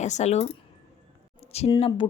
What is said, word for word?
అసలు చిన్న బుట్ట